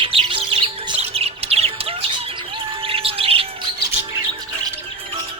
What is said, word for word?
(no speech)